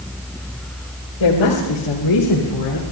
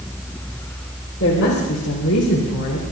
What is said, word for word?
There must be some reason for it.